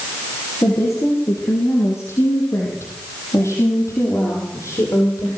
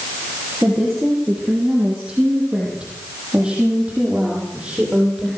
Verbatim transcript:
The distance between them was too great, and she knew too well that she owed the